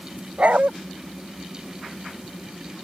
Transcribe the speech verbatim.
(no speech)